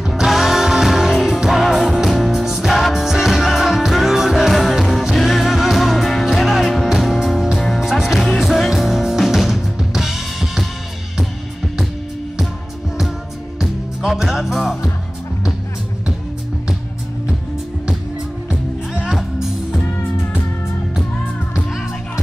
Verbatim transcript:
Går bedre end før.